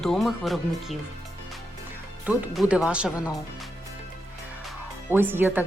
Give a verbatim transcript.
відомих виробників. Тут буде ваше вино. Ось є так